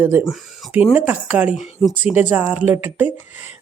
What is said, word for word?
ഇത് പിന്നെ തക്കാളി മിക്സിൻ്റെ ജാറിലിട്ടിട്ട്